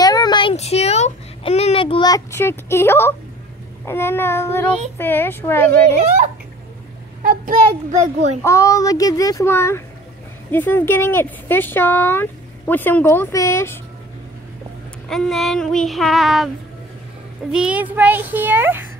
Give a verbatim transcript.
Nevermind two, and then an electric eel, and then a little See? fish, whatever it is. Look. A big, big one. Oh, look at this one. This one's getting its fish on with some goldfish. And then we have these right here.